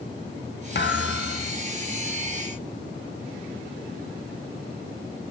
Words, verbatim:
(no speech)